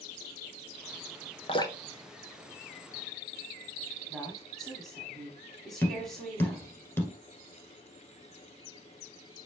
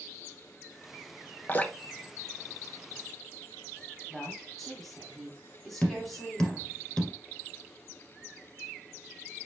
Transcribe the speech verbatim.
That, so to say, is fair sweetheart.